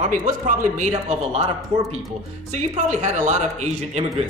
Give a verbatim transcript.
army was probably made up of a lot of poor people, so you probably had a lot of Asian immigrants